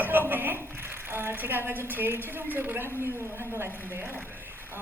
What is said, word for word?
처음에 어, 제가 아마 좀 제일 최종적으로 합류한 것 같은데요.